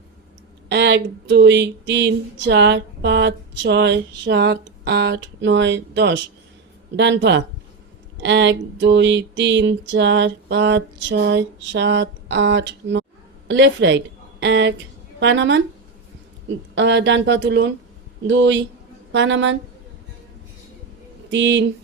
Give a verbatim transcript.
এক দুই তিন চার পাঁচ ছয় সাত আট নয় দশ। ডান পা এক দুই তিন চার পাঁচ ছয় সাত আট নয়। লেফট রাইট এক পা নামান, ডান পা তুলুন, দুই পা নামান, তিন